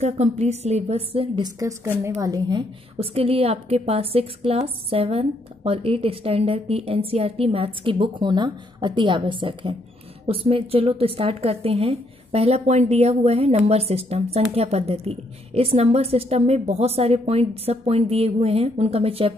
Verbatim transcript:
का complete syllabus discuss करने वाले हैं। उसके लिए आपके पास सिक्स क्लास सेवन्थ और एट स्टैंडर्ड की एनसीईआरटी मैथ्स की बुक होना अति आवश्यक है। उसमें चलो तो स्टार्ट करते हैं। पहला पॉइंट दिया हुआ है नंबर सिस्टम, संख्या पद्धति। इस नंबर सिस्टम में बहुत सारे पॉइंट सब पॉइंट दिए हुए हैं, उनका मैं चैप्टर